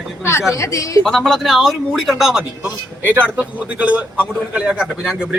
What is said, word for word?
അപ്പൊ നമ്മളതിനെ ആ ഒരു മൂടി കണ്ടാൽ മതി. ഇപ്പം ഏറ്റവും അടുത്ത സുഹൃത്തുക്കള് അങ്ങോട്ടും കളിയാക്കാറുണ്ട്. ഇപ്പൊ ഞാൻ ഗബ്രി